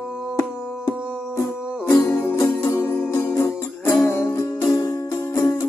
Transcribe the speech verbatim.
(no speech)